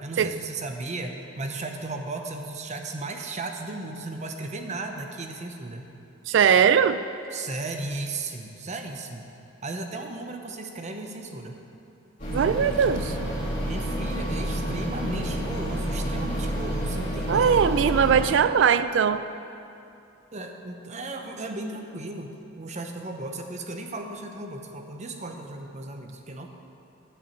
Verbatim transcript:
Eu não Você... sei se você sabia, mas o chat do Roblox é um dos chats mais chatos do mundo. Você não pode escrever nada que ele censura. Sério? Seríssimo, seríssimo. Às vezes até um número que você escreve ele censura. Vale, meu Deus. Minha filha é extremamente guloso, extremamente guloso. Ah, a minha irmã vai te amar, então. É, é, é bem tranquilo o chat do Roblox. É por isso que eu nem falo com o chat do Roblox. Eu falo com o Discord do Roblox, amigos, porque não...